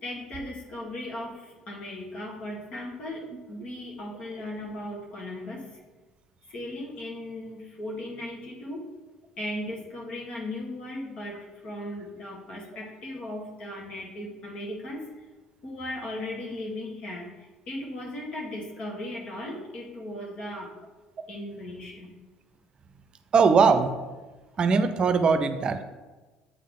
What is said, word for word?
Take the discovery of America, for example, we often learn about Columbus sailing in fourteen ninety-two and discovering a new world, but from the perspective of the Native Americans who were already living here. It wasn't a discovery at all, it was a invention. Oh wow, I never thought about it that.